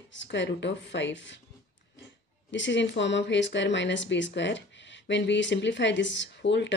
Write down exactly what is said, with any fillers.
square root of five. This is in form of a square minus b square. When we simplify this whole term,